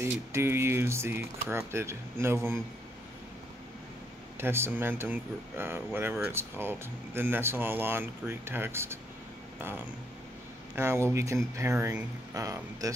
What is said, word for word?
They do use the corrupted Novum Testamentum, uh, whatever it's called, the Nestle-Aland Greek text, um, and I will be comparing um, this